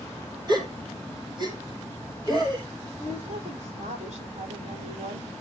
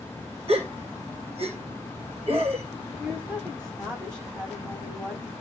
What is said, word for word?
There's nothing snobbish about it, anyway.